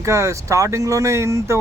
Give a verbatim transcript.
ఇంకా స్టార్టింగ్లోనే ఇంత